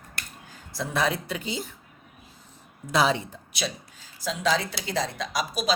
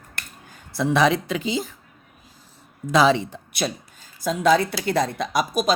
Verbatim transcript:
संधारित्र की धारिता। चलिए, संधारित्र की धारिता आपको